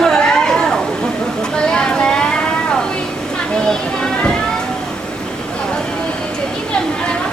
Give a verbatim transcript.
แล้วมาแล้วแล้ว